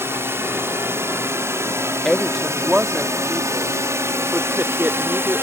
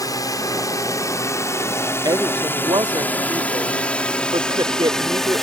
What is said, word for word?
Everton wasn't evil, but could get neither